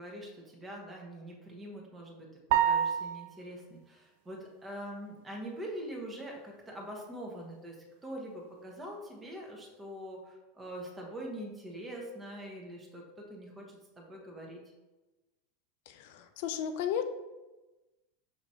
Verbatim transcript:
говоришь, что тебя, да, не, не примут, может быть, ты покажешься неинтересной. Вот эм, они были ли уже как-то обоснованы? То есть кто-либо показал тебе, что э, с тобой неинтересно или что кто-то не хочет с тобой говорить? Слушай, ну, конечно.